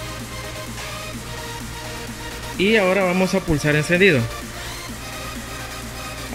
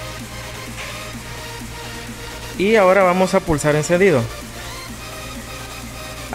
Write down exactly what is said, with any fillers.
Y ahora vamos a pulsar encendido.